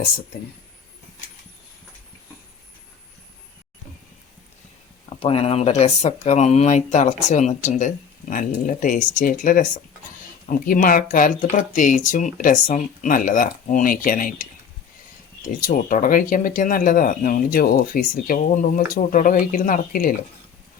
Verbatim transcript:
രസത്തിന്. അപ്പോൾ അങ്ങനെ നമ്മുടെ രസമൊക്കെ നന്നായി തിളച്ച് വന്നിട്ടുണ്ട്. നല്ല ടേസ്റ്റി ആയിട്ടുള്ള രസം. നമുക്ക് ഈ മഴക്കാലത്ത് പ്രത്യേകിച്ചും രസം നല്ലതാണ് ഊണിക്കാനായിട്ട്. ചൂട്ടോടെ കഴിക്കാൻ പറ്റിയ നല്ലതാണ്. നമ്മൾ ജോ ഓഫീസിലേക്കൊക്കെ കൊണ്ടുപോകുമ്പോൾ ചൂട്ടോടെ കഴിക്കൽ നടക്കില്ലല്ലോ.